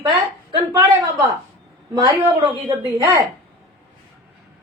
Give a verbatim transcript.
पे कनपाड़े बाबा मारी ओगड़ों की गद्दी है।